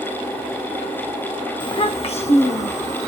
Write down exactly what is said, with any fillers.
Maximum.